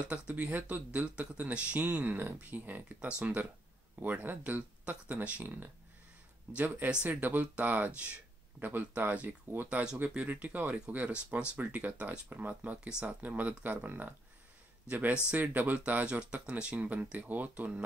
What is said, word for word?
तख्त भी है तो दिल तख्त नशीन भी है। कितना सुंदर वर्ड है ना, दिल तख्त नशीन। जब ऐसे डबल ताज, डबल ताज, एक वो ताज हो गया प्योरिटी का और एक हो गया रिस्पॉन्सिबिलिटी का ताज, परमात्मा के साथ में मददगार बनना। जब ऐसे डबल ताज और तख्त नशीन बनते हो तो